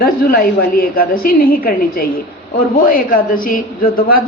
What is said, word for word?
दस जुलाई वाली एकादशी नहीं करनी चाहिए। और वो एकादशी जो द्वादशी